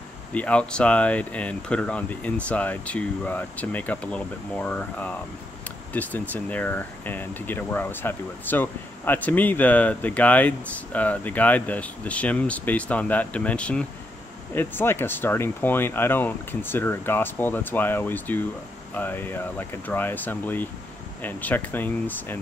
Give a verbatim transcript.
the outside and put it on the inside to uh, to make up a little bit more um, distance in there and to get it where I was happy with. So uh, to me, the the guides, uh, the guide, the the shims based on that dimension, it's like a starting point. I don't consider it gospel. That's why I always do a uh, like a dry assembly and check things and